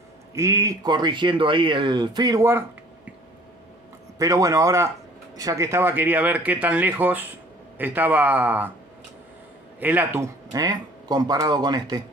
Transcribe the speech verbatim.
y corrigiendo ahí el firmware. Pero bueno, ahora ya que estaba quería ver qué tan lejos estaba el A T U, ¿eh? comparado con este.